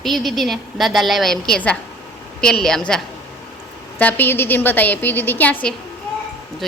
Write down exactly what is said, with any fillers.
પીયુ દીદીને દાદા લાવ્યા એમ કે જા તેલ લે આમ જા જા પીયુ દીદીને બતાવીએ. પીયુ દીદી ક્યાં છે?